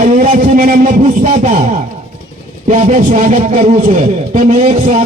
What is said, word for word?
યુવરાજસિંહ મને અમને પૂછતા હતા કે આપણે સ્વાગત કરવું છે તો મેં એક